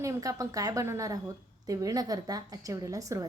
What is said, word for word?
नेमकं आपण काय बनवणार आहोत ते वेळ न करता आजच्या व्हिडिओला सुरुवात